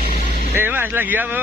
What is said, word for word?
Eh mas, lagi apa?